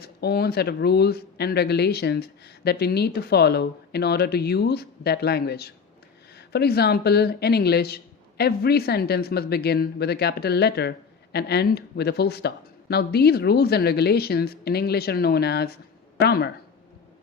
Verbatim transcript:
own set of rules and regulations that we need to follow in order to use that language. For example, in English, every sentence must begin with a capital letter and end with a full stop. Now, these rules and regulations in English are known as grammar.